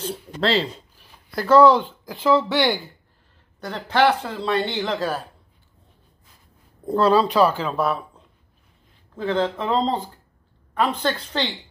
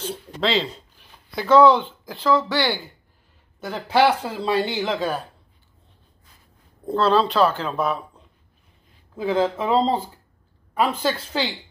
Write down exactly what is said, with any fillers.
Bam. It goes, it's so big that it passes my knee. Look at that. What I'm talking about. Look at that. It almost, I'm six feet.